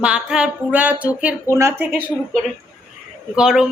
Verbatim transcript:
মাথার পুরা চোখের কোণা থেকে শুরু করে গরম